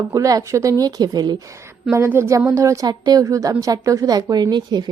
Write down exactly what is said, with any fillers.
সবগুলো একসাথে নিয়ে খেয়ে ফেলি। মানে যেমন ধরো চারটে ওষুধ, আমি চারটে ওষুধ একবারে নিয়ে খেয়ে ফেলি।